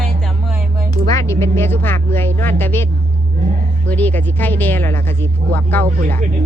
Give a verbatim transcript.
จะเมื่อยเมื่อยมือบ้านนี่เป็นแม่สุภาพเมื่อยนอนตะเวนมือดีกับสิไข่แน่แล้วล่ะกับสิขวบเก่าพุ่นล่ะ